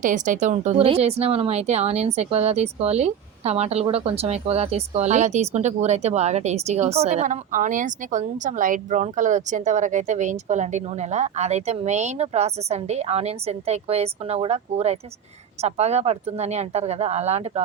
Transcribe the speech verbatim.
Taste అయితే ఉంటుంది. కూర చేసినా మనం అయితే ఆనియన్స్ ఎక్కువగా తీసుకోవాలి, టమాటాలు కూడా కొంచెం ఎక్కువగా తీసుకోవాలి. అలా తీసుకుంటే కూర అయితే బాగా టేస్టీగా వస్తుంది. మనం ఆనియన్స్ ని కొంచెం లైట్ బ్రౌన్ కలర్ వచ్చేంత వరకు అయితే వేయించుకోవాలండి నూనెలా. అదైతే మెయిన్ ప్రాసెస్ అండి. ఆనియన్స్ ఎంత ఎక్కువ వేసుకున్నా కూడా కూర అయితే చప్పగా పడుతుందని అంటారు కదా, అలాంటి